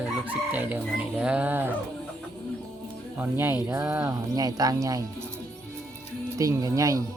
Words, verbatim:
ลูกศิษย์ใจเดิมมานี่เด้อหอนใหญ่เด้อหอนใหญ่ต่างใหญ่ติ่งกันใหญ่